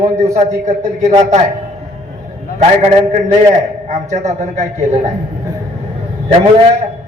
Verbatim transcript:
दोन दिवसात ही कत्तल की रात आहे, काय गड्यांकडे लय आहे, आमच्या दादानं काय केलं नाही. त्यामुळे